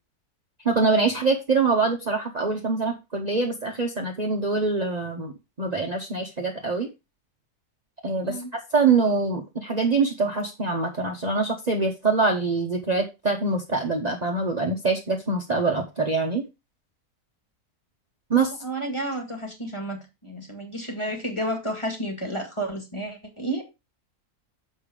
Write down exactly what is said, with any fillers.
إحنا كنا بنعيش حاجات كتيرة مع بعض بصراحة في أول كام سنة في الكلية، بس آخر سنتين دول آمم، ما بقيناش نعيش حاجات أوي. آآ، بس إمم. حاسة إنه الحاجات دي مش هتوحشني عامةً، عشان أنا شخص بيتطلع للذكريات بتاعة المستقبل بقى فاهمة، بابقى نفسي أعيش حاجات في المستقبل أكتر يعني. هو بس هو أنا الجامعة ما بتوحشنيش عامةً، يعني عشان ما تجيش في دماغِك الجامعة بتوحشني وك لأ خالص نهائي.